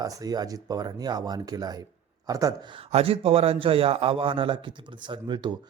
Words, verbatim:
असंही अजित पवारांनी आवाहन केलं आहे. अर्थात अजित पवारांच्या या आवाहनाला किती प्रतिसाद मिळतो